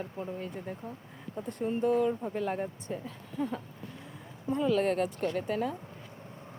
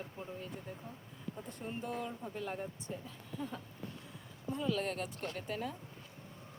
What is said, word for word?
তারপর এই যে দেখো কত সুন্দরভাবে লাগাচ্ছে। ভালো লাগে কাজ করে, তাই না?